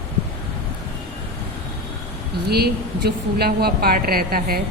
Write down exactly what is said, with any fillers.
ये जो फूला हुआ पार्ट रहता है